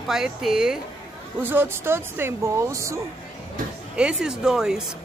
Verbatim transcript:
Paetê. Os outros todos têm bolso. Esses dois